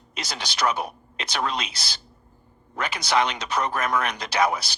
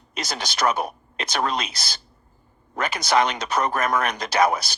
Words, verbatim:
isn't a struggle, it's a release. Reconciling the programmer and the Taoist.